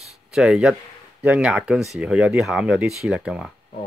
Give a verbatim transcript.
即係一一壓嗰陣時，佢有啲餡有啲黐力噶嘛。